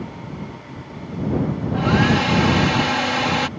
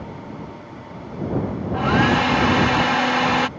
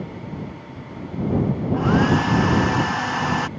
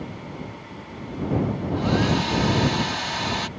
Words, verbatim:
(no speech)